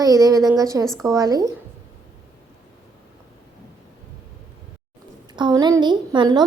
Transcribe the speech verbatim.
ఇదే విధంగా చేసుకోవాలి. అవునండి, మనలో